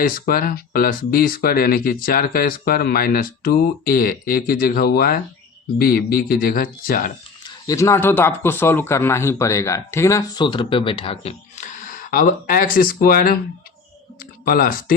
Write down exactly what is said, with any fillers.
Square plus B square यानी कि चार का स्क्वायर माइनस टू ए, ए की जगह हुआ है बी, बी की जगह चार। इतना तो आपको सॉल्व करना ही पड़ेगा, ठीक है ना, सूत्र पे बैठा के। अब एक्स स्क्वायर प्लस